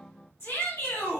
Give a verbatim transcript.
Damn you!